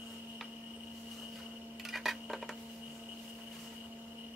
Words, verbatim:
(no speech)